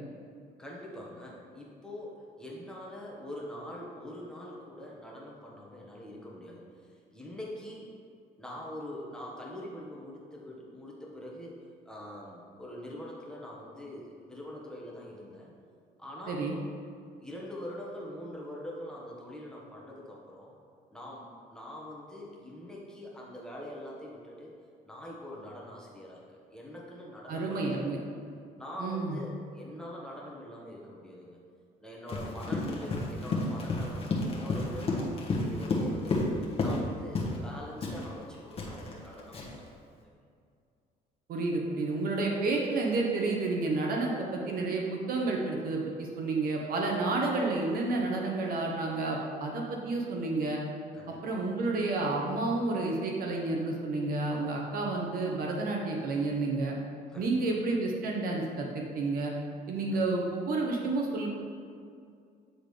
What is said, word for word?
கண்டிப்பாங்க. இப்போ என்னால ஒரு நாள் ஒரு நாள் கூட நடனம் பண்ணாம என்னால இருக்க முடியாது. இன்னைக்கு நான் ஒரு நான் கல்லூரி படிப்ப முடித்த பிறகு முடித்த பிறகு அ ஒரு நிறுவனத்தில நான் வந்து நிறுவனத் துறையில தான் இருந்தேன். ஆனா சரி. இரண்டு வருடங்கள், மூன்று வருடங்கள் அந்த தொழில நான் பண்ணதுக்கப்புறம், நாம் நான் வந்து இன்னைக்கு அந்த வேலை எல்லாத்தையும் விட்டுட்டு, நான் இப்போ ஒரு நடன ஆசிரியரா இருக்கேன். எனக்குன்னு நடனம் அருமை, பள்ளி அருமை. இருக்கு. நான் ம். வந்து என்னால நடனம் இல்லாம இருக்க முடியாதுங்க. நான் என்னோட மனநிலை, என்னோட மனநலம், என்னோட உடல் இது ரெண்டுமே நான் வந்து பேலன்ஸ்டா நான் வச்சுக்கணும்னா எனக்கு நடனம் தான். புரியுது, புரியுது. உங்களுடைய பேச்சுல இருந்தே தெரியுது. நீங்க நடனத்த பத்தி நெறைய புத்தகங்கள் படிச்சத பத்தி சொன்னீங்க. பல நாடுகள்ல என்னென்ன நடனங்கள் ஆடுனாங்க, அத பத்தியும் சொன்னீங்க. கண்டிப்பா. அப்புறம் உங்களுடைய அம்மாவும் ஒரு இசைக்கலைஞர்ன்னு சொன்னீங்க. உங்க அக்கா வந்து பரதநாட்டிய கலைஞர்னீங்க. நீங்க கண்டிப்பா. எப்படி வெஸ்டர்ன் டான்ஸ் கத்துக்கிட்டீங்க? நீங்க ஒவ்வொரு விஷயமும் சொல்